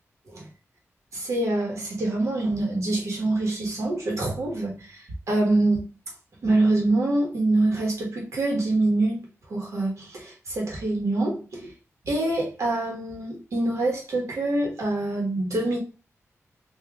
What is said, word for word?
C'est, heu, c'était vraiment une discussion enrichissante, je trouve. Hem, malheureusement, il ne reste plus que dix minutes pour, heu, cette réunion et hem, il nous reste que, heu, deux mi